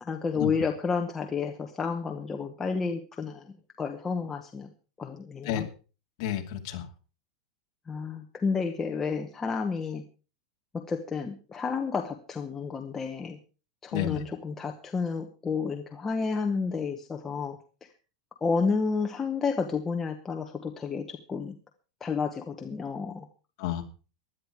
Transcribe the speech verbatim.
아 그래서 음. 오히려 그런 자리에서 싸운 거는 쪼금 빨리 푸는 걸 선호하시는 네. 거네요? 네 그렇죠. 아 근데 이게 왜 사람이 어쨌든 사람과 다투는 건데 네네. 저는 쪼끔 다투고 이렇게 화해하는 데 있어서 어느 상대가 누구냐에 따라서도 되게 쪼끔 달라지거든요. 아.